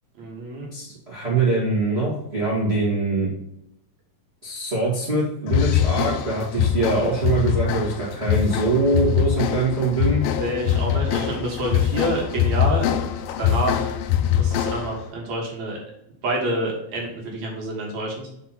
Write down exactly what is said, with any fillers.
Mhm. s- Haben wir denn noch? Wir haben den Swordsmith Village Arc. Da hatte ich dir ja auch schon mal gesagt, dass ich da kein so großer Fan von bin. Nee, ich auch nicht. Ich finde bis Folge vier genial. Danach ist es einfach enttäuschende. Beide Enden finde ich ein bisschen enttäuschend.